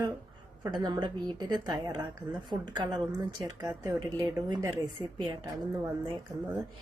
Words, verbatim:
ഇവിടെ നമ്മുടെ വീട്ടിൽ തയ്യാറാക്കുന്ന ഫുഡ് കളറൊന്നും ചേർക്കാത്ത ഒരു ലഡുവിൻ്റെ റെസിപ്പി ആയിട്ടാണ് ഇന്ന് വന്നേക്കുന്നത്.